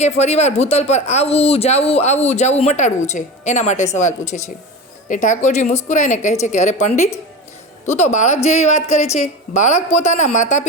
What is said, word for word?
કે ફરીવાર ભૂતલ પર આવવું જાવું આવવું જાવું મટાડવું છે, એના માટે સવાલ પૂછે છે। એ ઠાકોરજી મુસ્કુરાઈને કહે છે કે અરે પંડિત, તું તો બાળક જેવી વાત કરે છે। બાળક પોતાના માતા